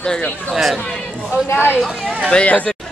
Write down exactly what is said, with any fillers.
There you go. Awesome. Yeah. Oh, nice. But yeah.